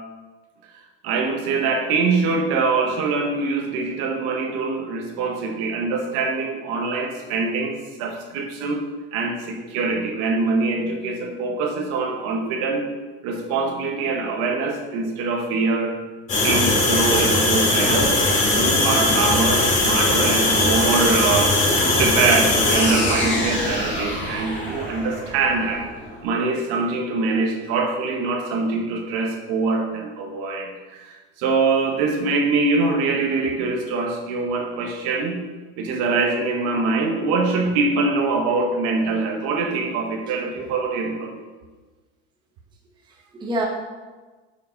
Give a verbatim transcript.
I would say that teens should uh, also learn to use digital money tool responsibly, understanding online spending, subscription, and security. When money education focuses on confidence, responsibility, and awareness instead of fear, teens grow into adults who are calmer, smarter, and more uh, prepared to handle financial challenges, and who understand that money is something to manage thoughtfully, not something to stress over and avoid. So this made me, you know, really, really curious to ask you one question which is arising in my mind. What should people know about mental health? What do you think of it? We're looking forward to hearing from you. Yeah,